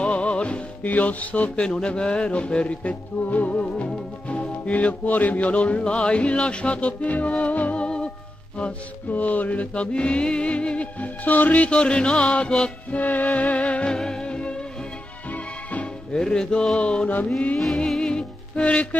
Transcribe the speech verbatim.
Io so che non è vero perché tu il cuore mio non l'hai lasciato più. Ascoltami, son ritornato a te. Perdonami perché